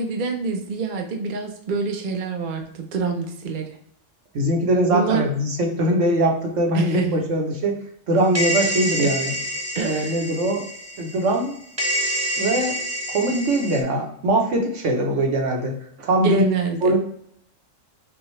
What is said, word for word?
Komediden de ziyade biraz böyle şeyler vardı. Dram dizileri. Bizimkilerin zaten Bunlar... dizi sektöründe yaptıkları bence en başarılı şey dram ya da şeydir yani. Ee, nedir o? Dram ve komedi değil de ya. Mafyatik şeyler oluyor genelde. Tam genelde. Bir